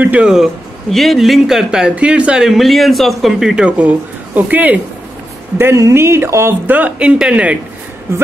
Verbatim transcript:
Computer ये link करता है ढेर सारे मिलियंस ऑफ कंप्यूटर को. Okay, then need of the internet.